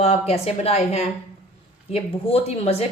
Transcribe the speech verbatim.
आप कैसे बनाए हैं। ये बहुत ही मज़े